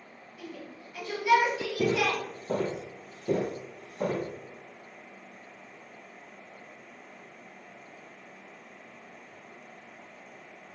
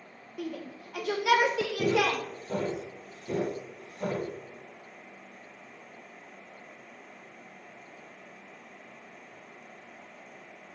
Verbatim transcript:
And you'll never see me again.